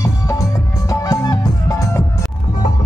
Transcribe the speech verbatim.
(no speech)